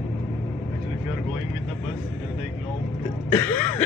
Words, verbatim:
Actually, if you are going with the bus, it will take long to